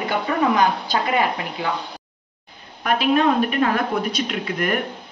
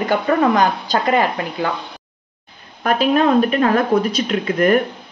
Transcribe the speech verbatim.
அதுக்கப்புறம் நம்ம சர்க்கரை ஆட் பண்ணிக்கலாம். பார்த்தீங்கன்னா வந்துட்டு நல்லா கொதிச்சுட்டு இருக்குது.